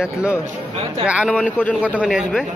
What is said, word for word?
এক কিলো। আনুমানিক ওজন কতখানি আসবে?